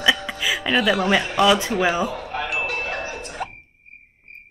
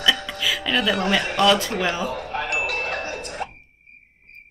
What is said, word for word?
I know that moment all too well.